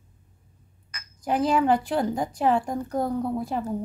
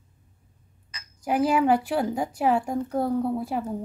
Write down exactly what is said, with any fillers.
Trà nhem là chuẩn, đất trà Tân Cương, không có trà vùng